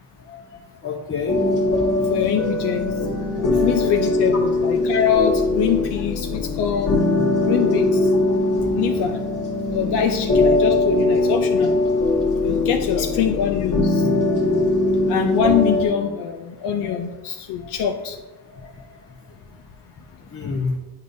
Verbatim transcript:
Okay. For your ingredients, mixed vegetables like carrots, green peas, sweet corn, green beans, liver, or diced chicken. I just told you that it's optional. You get your spring onions and one medium um, onion to chopped. Mm.